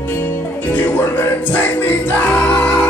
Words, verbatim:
You were gonna take me down.